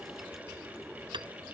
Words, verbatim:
(no speech)